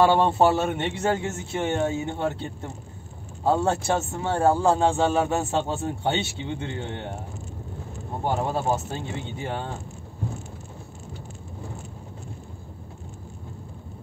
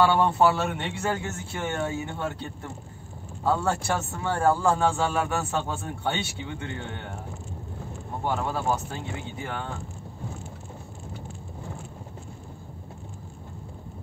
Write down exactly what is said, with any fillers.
Arabanın farları ne güzel gözüküyor ya, yeni fark ettim. Allah çarpsın var ya, Allah nazarlardan saklasın, kayış gibi duruyor ya. Ama bu araba da bastığın gibi gidiyor ha.